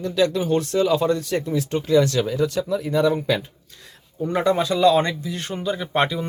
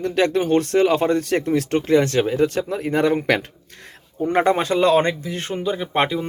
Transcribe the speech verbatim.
কিন্তু একদম হোলসেল অফারে দিচ্ছি একদম স্টক ক্লিয়ারেন্স হিসাবে। এটা হচ্ছে আপনার ইনার এবং প্যান্ট। ওন্নাটা মাশাআল্লাহ অনেক বেশি সুন্দর, একটা পার্টি